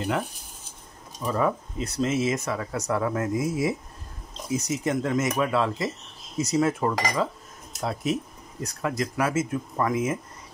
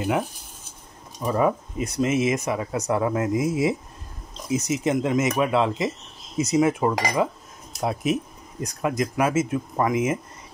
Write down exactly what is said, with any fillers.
ना। और अब इसमें ये सारा का सारा मैंने ये इसी के अंदर में एक बार डाल के इसी में छोड़ दूँगा, ताकि इसका जितना भी जो पानी है